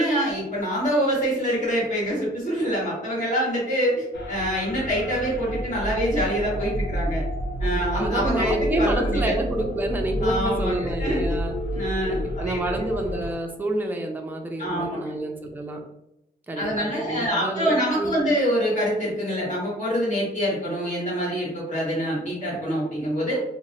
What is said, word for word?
இப்ப நான் தான் ஓவர் சைஸ்ல இருக்கிறேன் இப்ப எங்க சுற்றுச்சூழல்ல. மத்தவங்க எல்லாம் வந்துட்டு அ இன்னும் டைட்டாவே போட்டுட்டு நல்லாவே ஜாலியா தான் போயிட்டு இருக்காங்க. அ அந்த அவங்க அவங்க இடத்துக்கே மனசுல இடம் குடுக்கலன்னு நினைக்கிறேன்னு ஆமாங்க. சொல்லலாம் இல்லையா? அ கண்டிப்பா. நான் வளர்ந்து வந்த சூழ்நிலை அந்த மாதிரி ஆமாங்க. இருந்ததுனாலன்னு சொல்லலாம். கண்டிப்பா, அதனால அ கண்டிப்பா. அதாவது அப்புறம் நமக்கு ம். வந்து ஒரு கருத்து இருக்குங்கல்ல. நம்ம போடுறது நேர்த்தியா இருக்கணும். எந்த மாதிரி இருக்கக்கூடாது. நான் நீட்டா இருக்கணும் அப்படிங்கும்போது